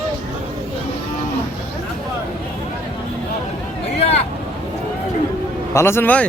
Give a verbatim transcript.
ভালো আছেন ভাই?